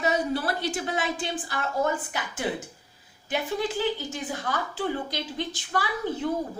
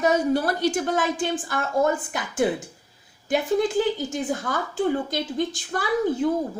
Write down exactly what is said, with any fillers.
The non-eatable items are all scattered. Definitely it is hard to locate which one you